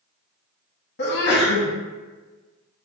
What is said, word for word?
(no speech)